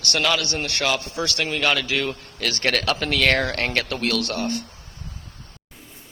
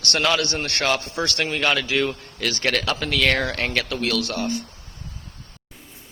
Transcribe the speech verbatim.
Sonata's in the shop. First thing we gotta do is get it up in the air and get the wheels off.